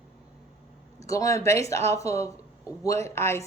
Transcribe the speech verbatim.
going based off of what I